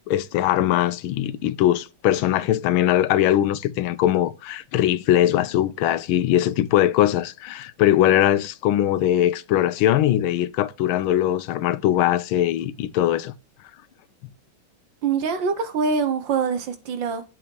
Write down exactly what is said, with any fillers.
este, armas y, y tus personajes también al- había algunos que tenían como rifles, bazucas y, y ese tipo de cosas. Pero igual eras como de exploración y de ir capturándolos, armar tu base y, y todo eso. Ya nunca jugué un juego de ese estilo.